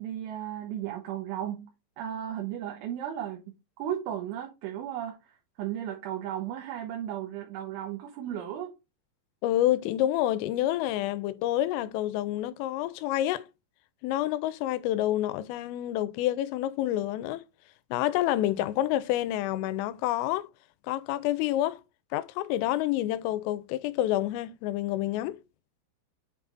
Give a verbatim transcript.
đi à, đi dạo cầu Rồng. À, hình như là em nhớ là cuối tuần á, kiểu à, hình như là cầu Rồng á, hai bên đầu đầu Rồng có phun lửa. Ừ, chị đúng rồi, chị nhớ là buổi tối là cầu rồng nó có xoay á. Nó nó có xoay từ đầu nọ sang đầu kia cái xong nó phun lửa nữa. Đó chắc là mình chọn quán cà phê nào mà nó có có có cái view á, rooftop gì đó nó nhìn ra cầu cầu cái cái cầu rồng ha, rồi mình ngồi mình ngắm.